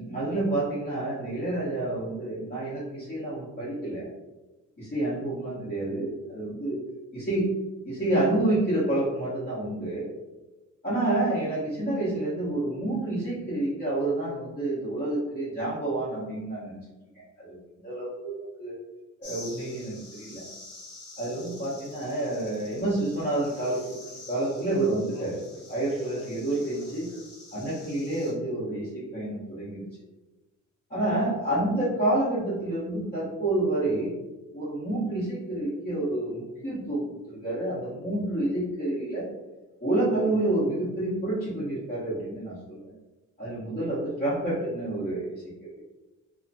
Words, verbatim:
அதுல பார்த்தீங்கன்னா, இந்த இளையராஜா வந்து நான் எனக்கு இசையெல்லாம் ஒண்ணும் படிக்கல. இசை அனுபவம்லாம் கிடையாது. அது வந்து இசை இசைய அனுபவிக்கிற பழக்கம் மட்டும் தான் உண்டு. ஆனா, எனக்கு சின்ன வயசுலேருந்து ஒரு மூன்று இசைக்கருவிக்கு அவரு தான் வந்து இந்த உலகத்திலேயே ஜாம்பவான் அப்படின்னு நான் நெனச்சுட்டு இருக்கேன். அது எந்த அளவுக்கு வந்து அ உண்மைன்னு எனக்கு தெரியல. அதுல வந்து பார்த்தீங்கன்னா, எம்.எஸ். விஸ்வநாதன் காலத்து காலத்துல இவரு வந்துட்டாரு. ஆயிரத்து தொள்ளாயிரத்து எழுபத்தி ஐந்து அன்னக்கிளியிலே வந்து இவருடைய இசை பயணம் தொடங்கிருச்சு. ஆனா, அந்த காலகட்டத்திலிருந்து தற்போது வரை ஒரு மூன்று இசைக்கருவிக்கு அவரு முக்கியத்துவம் குடுத்திருக்காரு. அந்த மூன்று இசைக்கருவியில உலக அளவுல ஒரு மிகப்பெரிய புரட்சி பண்ணியிருக்காரு அப்படின்னு நான் சொல்லுவேன். அதுல முதல்ல வந்து ட்ரம்பெட்ன்னு ஒரு இசைக்கருவி.